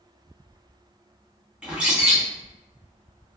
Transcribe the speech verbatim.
(no speech)